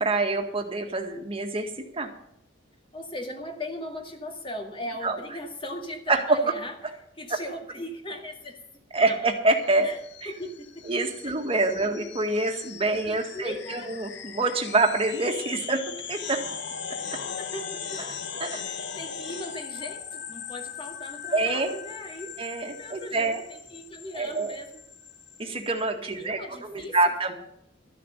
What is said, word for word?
Pra eu poder faze me exercitar. Ou seja, não é bem uma motivação, é a Não. obrigação de trabalhar que te obriga a exercitar. Isso mesmo, eu me conheço bem, eu sei que eu motivar para exercício eu não tenho não. Tem que ir, não tem jeito, não pode faltar no É, trabalho, né, aí é, não tem pois outro jeito, é. tem que ir caminhando É. mesmo. E se que eu não E quiser é difícil economizar tam